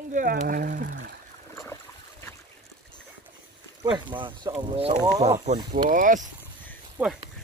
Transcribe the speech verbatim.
Enggak. Nah. Wah, masya Allah. Masya Allah, bos. Wah.